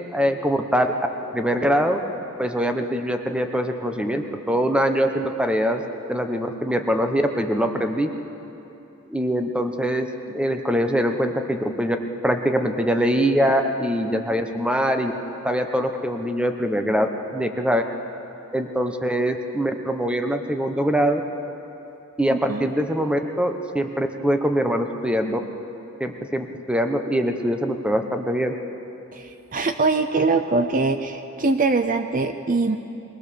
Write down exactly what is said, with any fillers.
eh, como tal, a primer grado, pues obviamente yo ya tenía todo ese conocimiento, todo un año haciendo tareas de las mismas que mi hermano hacía, pues yo lo aprendí. Y entonces en el colegio se dieron cuenta que yo pues ya prácticamente ya leía y ya sabía sumar y sabía todo lo que un niño de primer grado tenía que saber. Entonces me promovieron al segundo grado y a partir de ese momento siempre estuve con mi hermano estudiando, siempre, siempre estudiando y el estudio se me fue bastante bien. Oye, qué loco, qué, qué interesante. Y